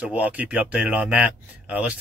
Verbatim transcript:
So we'll I'll keep you updated on that. Uh, let's